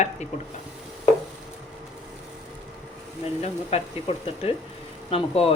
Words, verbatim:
പരത്തി കൊടുക്കാം. മെല്ലെ ഒന്ന് പരത്തി കൊടുത്തിട്ട് നമുക്ക്